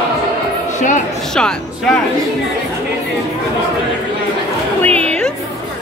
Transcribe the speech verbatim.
Shot. Shot. Shot. Please.